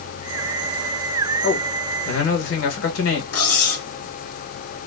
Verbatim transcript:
Oh, and another thing I forgot to name.